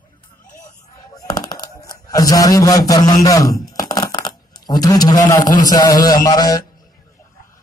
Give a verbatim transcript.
हजारीबाग प्रमंडल उत्तरी जिला नागपुर से आए हुए हमारे